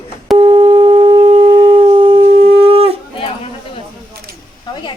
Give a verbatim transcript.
সবাইকে